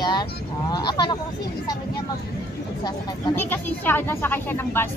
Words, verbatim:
Yan. Ah, akala ko kasi sabi niya mag magsasakay pa. Hindi kasi siya, nasakay siya ng bus.